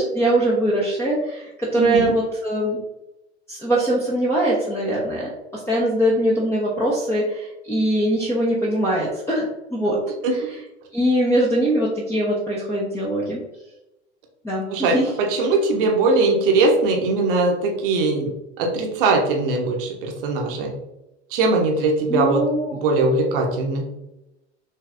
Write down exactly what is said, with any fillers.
Я уже выросшая, которая Мгм. вот, э, с во всём сомневается, наверное, постоянно задаёт неудобные вопросы и ничего не понимает. Вот. И между ними вот такие вот происходят диалоги. Да. Слушай, а почему тебе более интересны именно такие отрицательные больше персонажи? Чем они для тебя вот Ну более увлекательны?